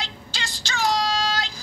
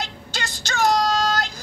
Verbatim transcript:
Destroy!